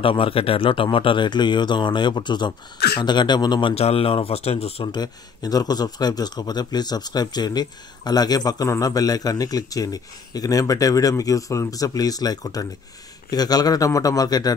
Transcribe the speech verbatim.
Market యార్డ్లో టమాటా రేట్లు ఏ విధంగా ఉన్నాయో ఇప్పుడు చూద్దాం. అంతకంటే ముందు మన ఛానల్ ఏమైనా ఫస్ట్ టైం చూస్తుంటే ఇంతవరకు సబ్స్క్రైబ్ చేసుకోకపోతే ప్లీజ్ సబ్స్క్రైబ్ చేయండి. అలాగే పక్కన ఉన్న బెల్ ఐకాన్ని క్లిక్ చేయండి. ఇక నేను పెట్టే వీడియో మీకు యూస్ఫుల్ అనిపిస్తే ప్లీజ్ లైక్ కొట్టండి. ఇక కలకడ టమాటా మార్కెట్ యార్డ్